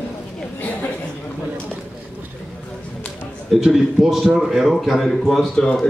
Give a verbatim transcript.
Actually, poster, arrow, can I request uh,